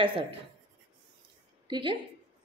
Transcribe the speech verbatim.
पैंसठ। ठीक है।